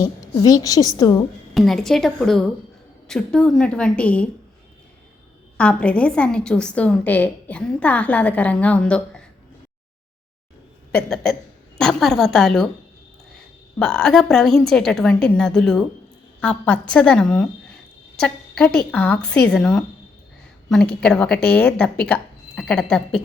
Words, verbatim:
వీక్షిస్తూ నడిచేటప్పుడు చుట్టూ ఉన్నటువంటి ఆ ప్రదేశాన్ని చూస్తూ ఉంటే ఎంత ఆహ్లాదకరంగా ఉందో. పెద్ద పెద్ద పర్వతాలు, బాగా ప్రవహించేటటువంటి నదులు, ఆ పచ్చదనము, చక్కటి ఆక్సిజను. మనకి ఇక్కడ ఒకటే దప్పిక, అక్కడ దప్పిక